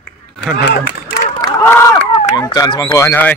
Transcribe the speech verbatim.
Yung chance mangkuha niya ay.